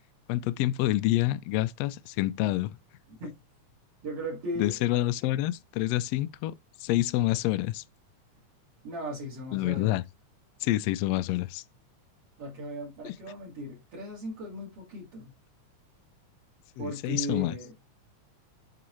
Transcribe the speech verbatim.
¿Cuánto tiempo del día gastas sentado? Yo creo ¿De que, cero a dos horas? ¿Tres a cinco? ¿Seis o más horas? no, sí, La somos verdad. horas. Sí, seis o más horas. ¿Para qué voy a, para qué voy a mentir? Tres a cinco es muy poquito. Sí, seis o más. Porque